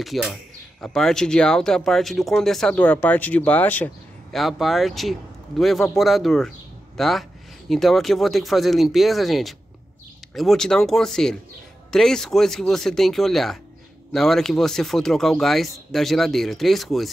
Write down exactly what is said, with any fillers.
Aqui, ó. A parte de alta é a parte do condensador. A parte de baixa é a parte do evaporador, tá? Então aqui eu vou ter que fazer limpeza, gente. Eu vou te dar um conselho. Três coisas que você tem que olhar na hora que você for trocar o gás da geladeira. Três coisas.